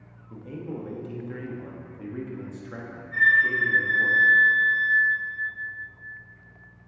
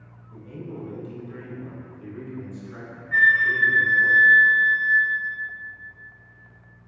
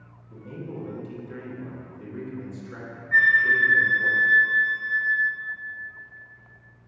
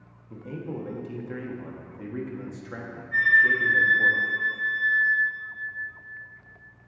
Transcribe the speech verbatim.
In April of eighteen thirty-one, they recommenced tracking, shaping their port.